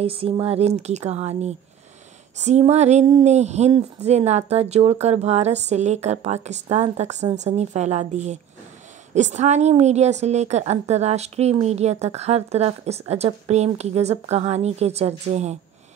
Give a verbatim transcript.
सीमा रिंद की कहानी। सीमा रिंद ने हिंद से नाता जोड़कर भारत से लेकर पाकिस्तान तक सनसनी फैला दी है। स्थानीय मीडिया से लेकर अंतर्राष्ट्रीय मीडिया तक हर तरफ इस अजब प्रेम की गजब कहानी के चर्चे हैं।